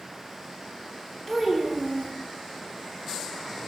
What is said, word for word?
to you.